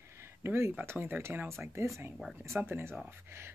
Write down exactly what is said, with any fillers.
really about twenty thirteen, I was like, this ain't working. Something is off.